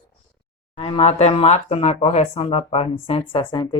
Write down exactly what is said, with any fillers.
A Emater matemática na correção da página cento e sessenta e